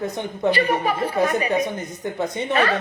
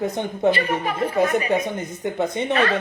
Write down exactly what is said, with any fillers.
Personne ne peut pas me donner. Personne, personne n'existe pas. C'est une